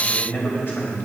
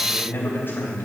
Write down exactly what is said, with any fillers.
never been trained.